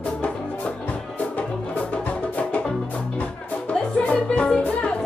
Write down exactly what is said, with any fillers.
Let's try the busy clouds.